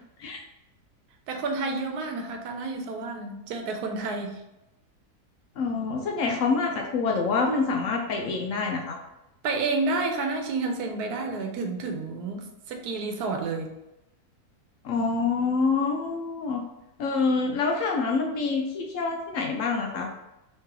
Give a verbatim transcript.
แต่คนไทยเยอะมากนะคะกาลายูโซวาเจอแต่คนไทยอ๋อส่วนใหญ่เขามากับทัวร์หรือว่ามันสามารถไปเองได้นะคะไปเองได้ค่ะนั่งชินคันเซ็นไปได้เลยถึงถึงสกีรีสอร์ทเลยอ๋อเออแล้วแถวนั้นมันมีที่เที่ยวที่ไหนบ้างอะคะ